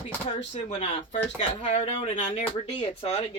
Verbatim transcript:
happy person when I first got hired on, and I never did, so I didn't get